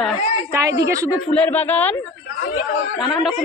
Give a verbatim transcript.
চারিদিকে শুধু ফুলের বাগান, নানান রকম